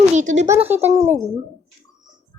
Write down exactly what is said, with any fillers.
Dito, di ba nakita niyo na yun?